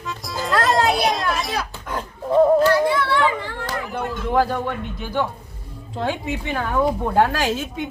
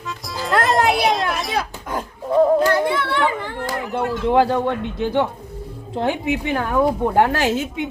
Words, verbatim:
જોવા જવું ડીજે જો ચોહી પી પી ના આવો ભોડા ના એ પી